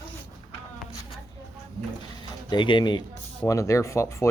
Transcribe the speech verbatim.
They gave me one of their foot